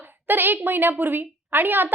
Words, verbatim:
तर एक महिन्यापूर्वी आणि आता